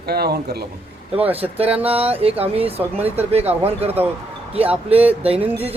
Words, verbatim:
काय आव्हान करलं आपण? हे बघा, शेतकऱ्यांना एक आम्ही स्वाभिमानीतर्फे एक आव्हान करत आहोत की आपले दैनंदिन